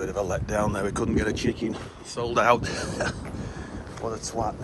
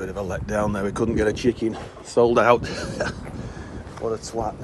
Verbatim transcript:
Bit of a letdown there, we couldn't get a chicken. Sold out. What a twat.